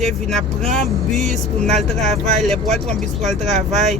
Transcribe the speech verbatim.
Je viens prendre bus pour aller au travail, les pour prendre bus pour aller au travail.